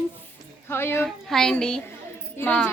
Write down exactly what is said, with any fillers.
Hi అండి. మా